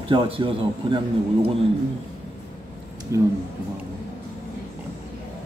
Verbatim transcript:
제가 지어서 포장되고 요거는 음. 이런 뭐가